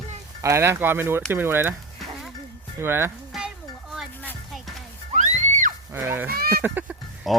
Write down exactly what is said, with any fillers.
อะไรนะก่อนเมนูชื่อเมนูอะไรนะเมนูอะไรนะไส้หมูอ่อนหมักไข่ไก่ใส่เออ